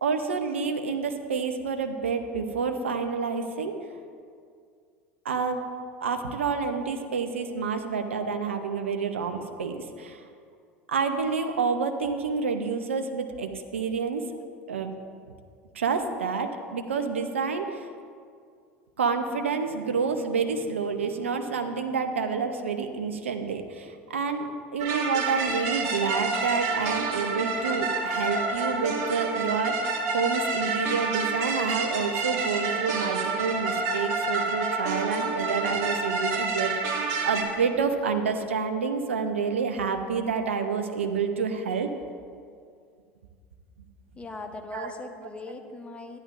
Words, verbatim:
Also, leave in the space for a bit before finalizing. Uh, After all, empty space is much better than having a very wrong space. I believe overthinking reduces with experience. Uh, Trust that because design confidence grows very slowly. It's not something that develops very instantly. And you know what? I'm really glad that I'm able to help you with the, your home's interior design. I have also gone through multiple mistakes, so through trial and error, I was able to get a bit of understanding. So I'm really happy that I was able to help. Yeah, that was a great night.